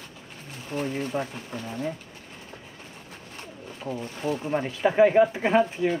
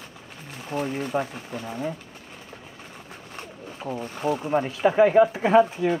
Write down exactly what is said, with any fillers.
こういう場所ってのはね、こう遠くまで来た甲斐があったかなっていう